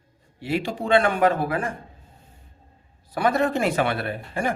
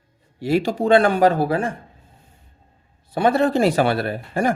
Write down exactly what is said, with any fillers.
यही तो पूरा नंबर होगा ना, समझ रहे हो कि नहीं समझ रहे, है ना।